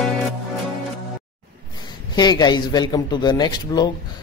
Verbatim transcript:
Hey guys, welcome to the next vlog.